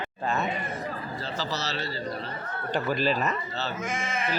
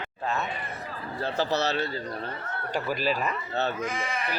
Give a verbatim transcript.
జత పదహారు వేలు చెప్పినా. పుట్ట గొర్రెలేనా? గొర్రెలు.